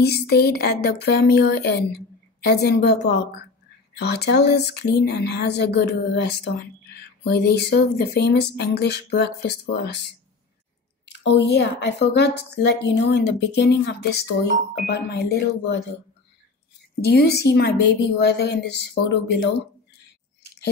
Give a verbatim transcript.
We stayed at the Premier Inn, Edinburgh Park. The hotel is clean and has a good restaurant, where they serve the famous English breakfast for us. Oh yeah, I forgot to let you know in the beginning of this story about my little brother. Do you see my baby brother in this photo below?